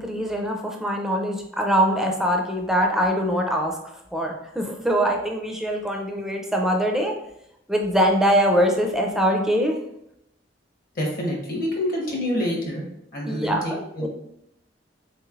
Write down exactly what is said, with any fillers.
increased enough of my knowledge around S R K that I do not ask for. So I think we shall continue it some other day with Zendaya versus S R K. Definitely, we can continue later. Until then, Yeah. take care.